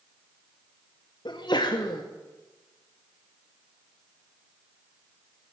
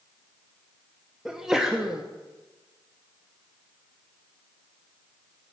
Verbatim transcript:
(no speech)